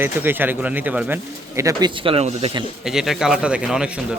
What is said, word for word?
এই থেকে এই শাড়িগুলো নিতে পারবেন। এটা পিচ কালারের মধ্যে দেখেন, এই যে এটার কালারটা দেখেন অনেক সুন্দর।